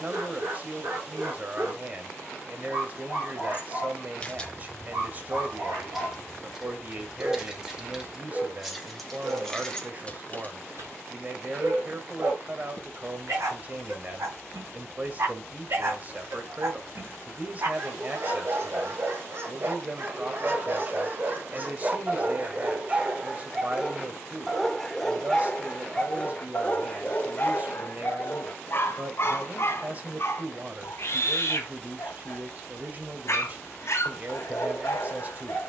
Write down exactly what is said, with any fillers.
number of sealed queens are on hand, and there is danger that some may hatch and destroy the eggs before the apiarians can make use of them in forming artificial swarms. You may very carefully cut out the combs containing them and place them each in a separate cradle. Bees having access to them will give them proper attention, and as soon as they are hatched, will supply them with food, and thus they will always be on hand for use when they are needed. But by once passing it through water, the egg is reduced to its original dimension, allowing air to have access to it.